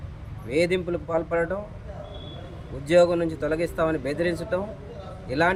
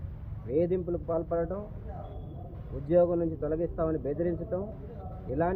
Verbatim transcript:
వేధింపులకు పాల్పడటం, ఉద్యోగం నుంచి తొలగిస్తామని బెదిరించటం, ఇలాంటి